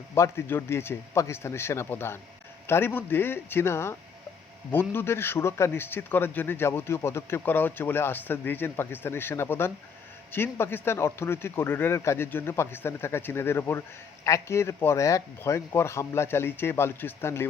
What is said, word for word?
বাড়তি জোর দিয়েছে পাকিস্তানের সেনাপ্রধান। তারই মধ্যে চীনা বন্ধুদের সুরক্ষা নিশ্চিত করার জন্য যাবতীয় পদক্ষেপ করা হচ্ছে বলে আশ্বাস দিয়েছেন পাকিস্তানের সেনাপ্রধান। চীন পাকিস্তান অর্থনৈতিক করিডোরের কাজের জন্য পাকিস্তানে থাকা চীনাদের ওপর একের পর এক ভয়ঙ্কর হামলা চালিয়েছে বালুচিস্তান,